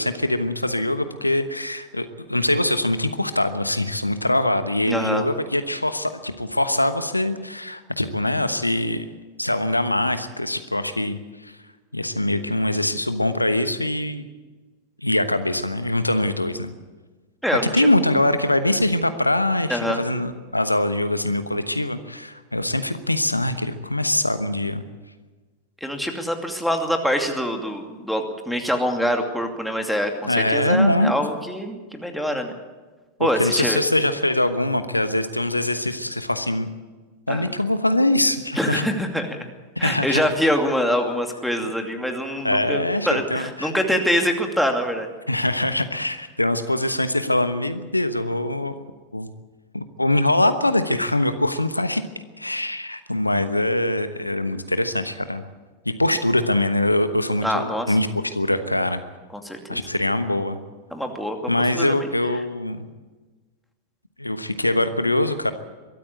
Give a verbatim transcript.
sempre muito fazer yoga, porque eu eu não sei você, eu sou muito encurtado, assim, eu sou muito travado. E o Aham. yoga quer te forçar, tipo, forçar você a, tipo, né, a se se alongar mais. Então, tipo, eu acho que ia ser meio que um exercício bom pra isso e e a cabeça, né, juntando os dois, né. É, eu não Mas tinha tem uma galera que vai nem seja ir pra praia, fica Aham. fazendo as aulas de yoga, assim, meio coletiva, aí eu sempre fico pensando: "Ai, queria começar algum dia". Eu não tinha pensado por esse lado da parte do do do meio que alongar o corpo, né, mas é, com certeza É, é é não. algo que que melhora, né. Pô, Eu se não sei se tiver você já fez alguma, porque às vezes tem uns exercícios que você fala assim: "Como é que eu Aham. vou fazer isso?". Eu já vi alguma algumas coisas ali, mas nun nunca É, pa tipo nunca tentei executar, na verdade. Tem umas posições que você fala: "Meu Deus, eu vou vou vou me enrolar todo aqui, o meu corpo não vai". Mas é é muito interessante, cara. E postura também, né, eu eu sou Ah, muito ruim nossa. de postura, cara. Com Acho que certeza. seria uma boa. É uma boa pra Mas postura eu também. eu eu fiquei agora curioso, cara